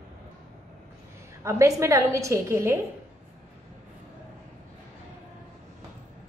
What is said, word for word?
अब मैं इसमें डालूंगी छह केले।